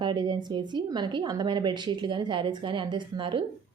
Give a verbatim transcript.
Designs వేసి మనకి అందమైన బెడ్షీట్లు కానీ శారీస్ కానీ అందిస్తున్నారు.